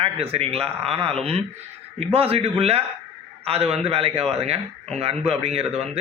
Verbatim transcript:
ஆக்கு சரிங்களா. ஆனாலும் பிக் பாஸ் வீட்டுக்குள்ளே அது வந்து வேலைக்கு ஆகாதுங்க. உங்கள் அன்பு அப்படிங்கிறது வந்து